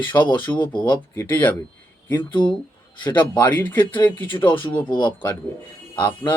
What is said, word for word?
সব অশুভ প্রভাব কেটে যাবে, কিন্তু সেটা বাড়ির ক্ষেত্রে কিছুটা অশুভ প্রভাব কাটবে। আপনার